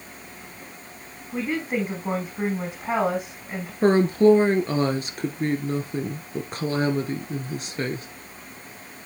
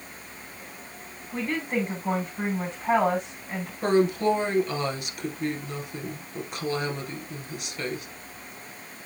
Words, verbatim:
We did think of going to Greenwich Palace, and her imploring eyes could read nothing but calamity in his face.